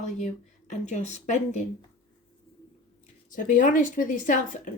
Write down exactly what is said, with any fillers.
value and your spending. So be honest with yourself and